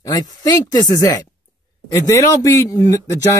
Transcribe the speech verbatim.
And I think this is it. If they don't beat the Giants